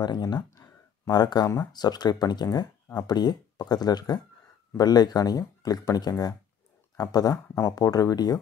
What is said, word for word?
வரீங்கன்னா மறக்காமல் சப்ஸ்கிரைப் பண்ணிக்கோங்க. அப்படியே பக்கத்தில் இருக்க பெல் ஐக்கானையும் கிளிக் பண்ணிக்கோங்க. அப்போ தான் நம்ம போடுற வீடியோ